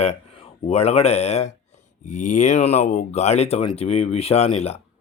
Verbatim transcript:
ಒಳಗಡೆ ಏನು ನಾವು ಗಾಳಿ ತಗೊಳ್ತೀವಿ ವಿಷಾನಿಲ